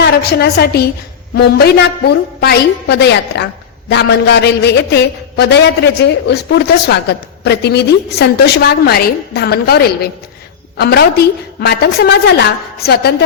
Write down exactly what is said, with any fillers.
आरक्षणासाठी मुंबई नागपूर पायी पदयात्रा, धामणगाव रेल्वे येथे पदयात्रेचे उत्स्फूर्त स्वागत. प्रतिनिधी संतोष वाघमारे, धामणगाव रेल्वे. अमरावती. मातंग समाजाला स्वातंत्र्य